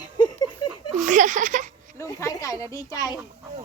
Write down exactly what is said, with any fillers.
ลุงขายไก่แล้วดีใจ